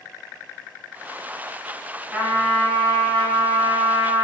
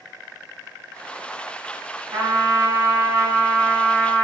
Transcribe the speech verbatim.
(no speech)